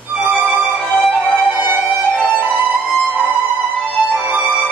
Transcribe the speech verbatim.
(no speech)